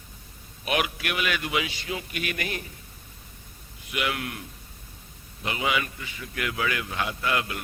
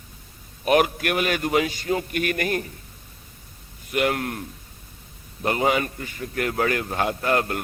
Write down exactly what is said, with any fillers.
और केवल यदुवंशियों की ही नहीं, स्वयं भगवान कृष्ण के बड़े भ्राता